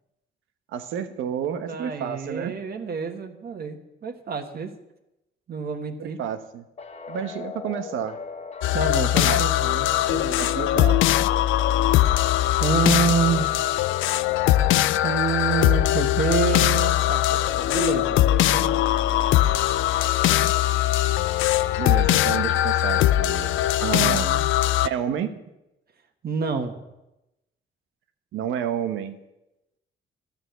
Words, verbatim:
Acertou. Essa foi fácil, né? Aí, beleza, falei. Foi fácil, isso. Não vou Foi mentir. fácil. É pra, gente, é pra começar. Tá bom, tá bom. Hum, hum, deixa eu ver. Beleza. Beleza, então deixa eu pensar aqui. Ah, é homem? Não. Não é homem.